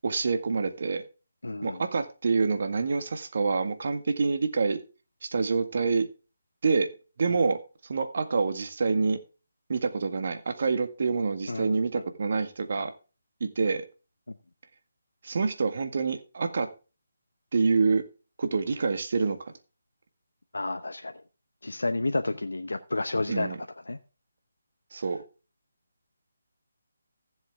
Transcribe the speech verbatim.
教え込まれて、もう赤っていうのが何を指すかはもう完璧に理解した状態で、でもその赤を実際に見たことがない、赤色っていうものを実際に見たことがない人がいて、その人は本当に赤っていうことを理解してるのか。ああ、確かに。実際に見たときにギャップが生じないのかとかね。そう。